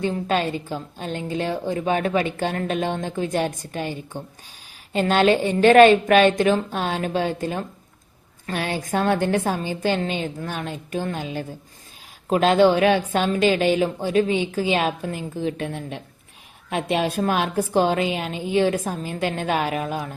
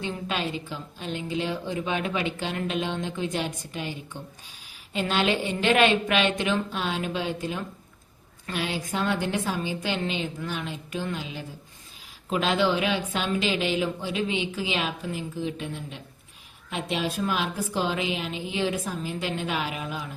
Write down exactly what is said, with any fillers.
ബുദ്ധിമുട്ടായിരിക്കും, അല്ലെങ്കിൽ ഒരുപാട് പഠിക്കാനുണ്ടല്ലോ എന്നൊക്കെ വിചാരിച്ചിട്ടായിരിക്കും. എന്നാൽ എൻ്റെ ഒരു അഭിപ്രായത്തിലും അനുഭവത്തിലും എക്സാം അതിൻ്റെ സമയത്ത് തന്നെ എഴുതുന്നതാണ് ഏറ്റവും നല്ലത്. കൂടാതെ ഓരോ എക്സാമിൻ്റെ ഇടയിലും ഒരു വീക്ക് ഗ്യാപ്പ് നിങ്ങൾക്ക് കിട്ടുന്നുണ്ട്. അത്യാവശ്യം മാർക്ക് സ്കോർ ചെയ്യാൻ ഈ ഒരു സമയം തന്നെ ധാരാളമാണ്.